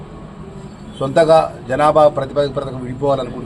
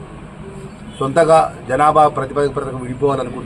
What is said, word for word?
సొంతగా జనాభా ప్రతిపాదక పథకం విడిపోవాలనుకుంటే